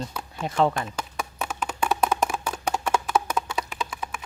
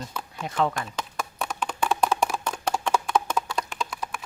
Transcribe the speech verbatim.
ให้เข้ากัน